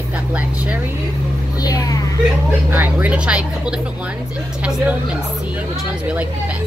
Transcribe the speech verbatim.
Got black cherry. Yeah. All right, we're gonna try a couple different ones and test them and see which ones we like the best.